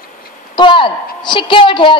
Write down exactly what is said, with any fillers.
또한 십 개월 계약